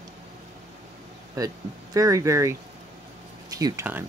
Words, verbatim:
But very, very few times.